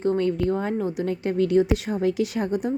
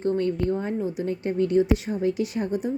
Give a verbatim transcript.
আসসালামু আলাইকুম এভরিওয়ান, নতুন একটা ভিডিওতে সবাইকে স্বাগতম।